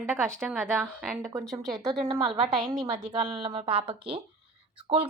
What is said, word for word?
అంటే కష్టం కదా. అండ్ కొంచెం చేత్తో తినడం అలవాటు అయింది ఈ మధ్యకాలంలో మా పాపకి. స్కూల్కి